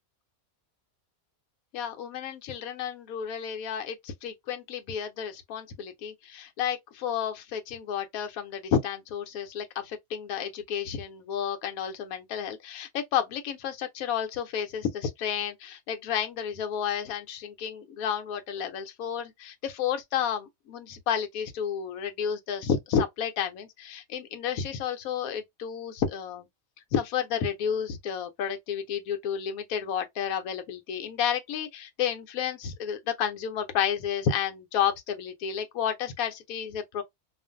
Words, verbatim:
Yeah, women and children in rural area, it's frequently bear the responsibility, like for fetching water from the distant sources, like affecting the education, work, and also mental health. Like public infrastructure also faces the strain, like drying the reservoirs and shrinking groundwater levels. For they force the municipalities to reduce the s- supply timings. In industries also, it too. Uh, suffer the reduced uh, productivity due to limited water availability. Indirectly, they influence uh, the consumer prices and job stability. Like water scarcity is a